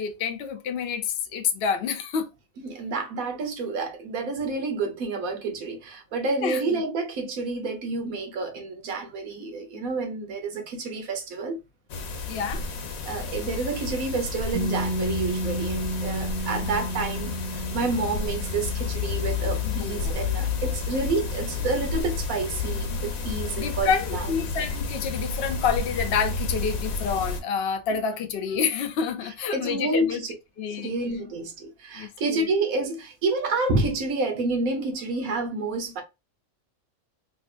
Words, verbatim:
ten to fifteen minutes, it's done. Yeah, that that is true. That that is a really good thing about khichdi. But I really like the khichdi that you make uh, in January. You know, when there is a khichdi festival. Yeah. Uh, there is a khichdi festival in January usually, and uh, at that time, my mom makes this khichdi with uh, peas, and uh, it's really it's a little bit spicy with peas and Different cauliflower. different khichdi, different qualities. The dal khichdi different, uh, tadka khichdi, It's very vegetable it's khichdi. really tasty. Yes, yes. Khichdi is even our khichdi. I think Indian khichdi have more spice